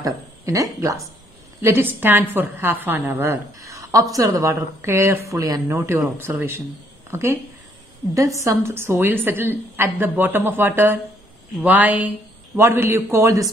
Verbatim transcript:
in a glass. Let it stand for half an hour. Observe the water carefully and note your observation. Okay. Does some soil settle at the bottom of water? Why? What will you call this